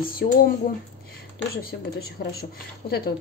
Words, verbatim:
семгу. Тоже все будет очень хорошо. Вот это вот